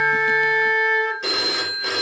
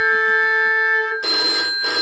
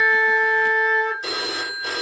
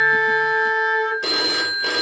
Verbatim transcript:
(no speech)